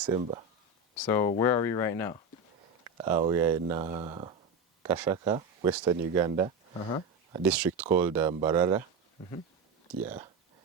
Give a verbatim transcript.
December. So where are we right now? Uh, we are in uh, Kashaka, Western Uganda, uh-huh. a district called um, Mbarara. Mm-hmm. Yeah.